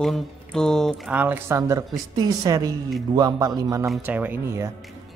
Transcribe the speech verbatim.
Untuk Alexander Christie seri dua empat lima enam cewek ini ya,